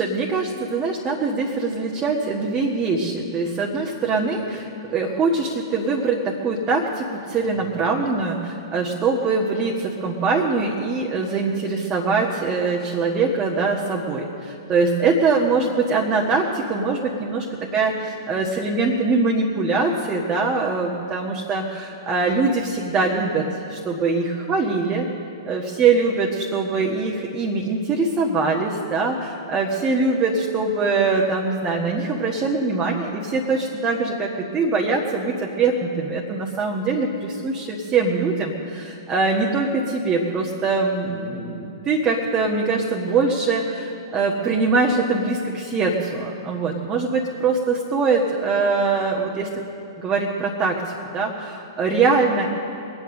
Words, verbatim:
Мне кажется, ты знаешь, надо здесь различать две вещи. То есть, с одной стороны, э, хочешь ли ты выбрать такую тактику целенаправленную, э, чтобы влиться в компанию и э, заинтересовать э, человека, да, собой. То есть это может быть одна тактика, может быть немножко такая э, с элементами манипуляции, да, э, потому что э, люди всегда любят, чтобы их хвалили, э, все любят, чтобы их ими интересовались, да, э, все любят, чтобы, там, не знаю, на них обращали внимание, и все точно так же, как и ты, боятся быть отвергнутыми. Это на самом деле присуще всем людям, э, не только тебе, просто м, ты как-то, мне кажется, больше э, принимаешь это близко к сердцу. Вот. Может быть, просто стоит, э, вот если говорить про тактику, да, реально